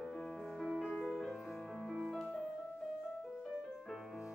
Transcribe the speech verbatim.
(no speech)